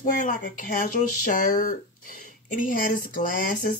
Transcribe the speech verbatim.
wearing like a casual shirt, and he had his glasses